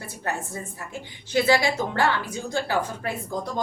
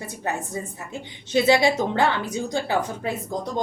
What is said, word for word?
কাছে price range থাকে, সে জায়গায় তোমরা, আমি যেহেতু একটা অফার প্রাইস গত